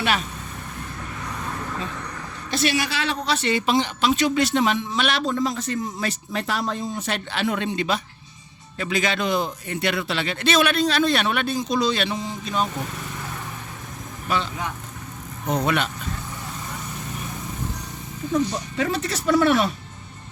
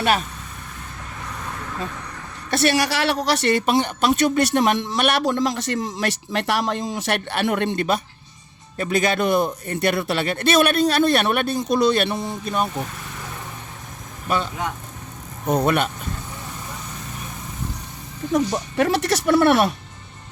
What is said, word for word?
na. Kasi ang akala ko kasi pang pang tubeless naman, malabo naman kasi may may tama yung side ano rim, di ba? Obligado interior talaga. Hindi, wala ding ano yan, wala ding kulo yan nung kinuha ko. Ba wala. Oh, wala. Pero matigas pa naman ano.